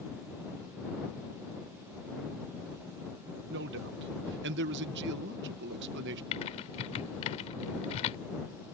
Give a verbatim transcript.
No doubt, and there is a geological explanation.